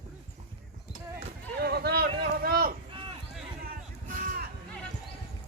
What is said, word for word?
Đưa con sông, đưa con sông.